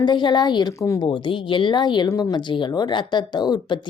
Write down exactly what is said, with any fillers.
குழந்தைகளாக இருக்கும்போது எல்லா எலும்பு மஜ்ஜைகளும் ரத்தத்தை உற்பத்தி